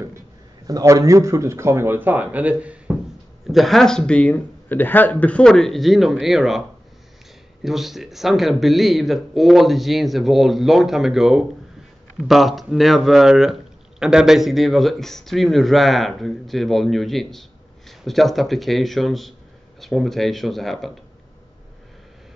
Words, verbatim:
And are the new proteins coming all the time? And it, there has been, there ha before the genome era, it was some kind of belief that all the genes evolved a long time ago, but never, and then basically it was extremely rare to, to evolve new genes. It was just applications, small mutations that happened.